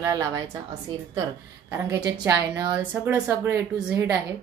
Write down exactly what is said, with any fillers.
लावायचा असेल तर, कारण की याच्यात चॅनल सगळं सगळं ए टू झेड आहे.